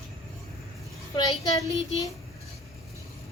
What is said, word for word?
Fry कर लीजिए।